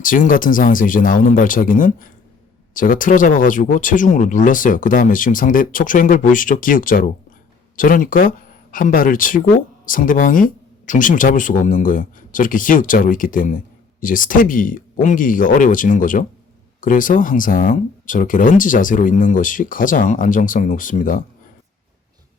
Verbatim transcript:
지금 같은 상황에서 이제 나오는 발차기는 제가 틀어 잡아가지고 체중으로 눌렀어요. 그 다음에 지금 상대 척추 앵글 보이시죠? 기역자로. 저러니까 한 발을 치고 상대방이 중심을 잡을 수가 없는 거예요. 저렇게 기역자로 있기 때문에 이제 스텝이 옮기기가 어려워지는 거죠. 그래서 항상 저렇게 런지 자세로 있는 것이 가장 안정성이 높습니다.